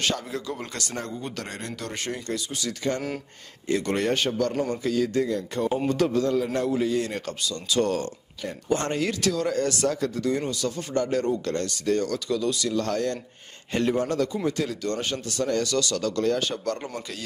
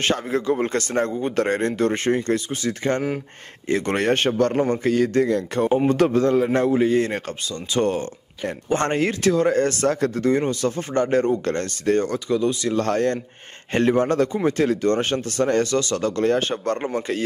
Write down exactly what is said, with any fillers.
shacbiga gobolka Sanaag ugu dareereen doorashooyinka isku sidkan ee golayaasha baarlamaanka iyo deegaanka oo muddo badan la naawilay inay qabsanto waxaana hiirtii hore ee saaka dadweynuhu safaf dhaadheer u galeen sidee codkooda u siin lahaayeen xildhibaanada ku mateli doona shanta sano ee soo socda golayaasha baarlamaanka